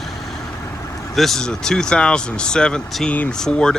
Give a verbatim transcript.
This is a two thousand seventeen Ford